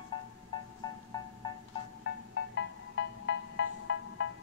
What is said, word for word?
(no speech)